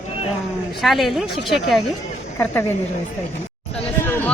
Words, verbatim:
ಶಾಲೆಯಲ್ಲಿ ಶಿಕ್ಷಕಿಯಾಗಿ ಕರ್ತವ್ಯ ನಿರ್ವಹಿಸ್ತಾ ಇದ್ದೀನಿ.